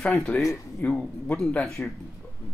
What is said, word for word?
Frankly, you wouldn't actually